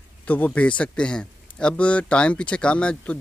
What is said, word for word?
तो वो भेज सकते हैं। अब टाइम पीछे कम है तो